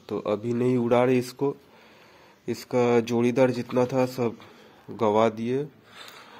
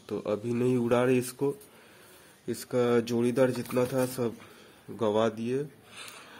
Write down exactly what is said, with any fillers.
तो अभी नहीं उड़ा रहे इसको। इसका जोड़ीदार जितना था सब गवा दिए।